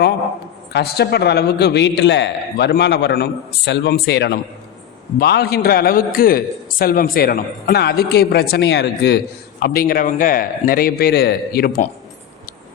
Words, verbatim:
கஷ்டப்படுற அளவுக்கு வீட்டில் வருமானம் வரணும், செல்வம் சேரணும், வாழ்கின்ற அளவுக்கு செல்வம் சேரணும். ஆனால் அதுக்கே பிரச்சனையாக இருக்குது அப்படிங்கிறவங்க நிறைய பேர் இருப்போம்.